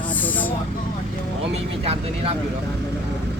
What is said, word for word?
อ๋อมีมีจานตัวนี้รับอยู่แล้ว